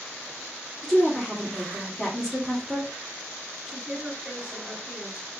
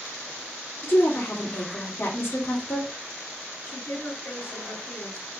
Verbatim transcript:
Did you ever have an acre like that, Mister Cuthbert? She did look face of her fields.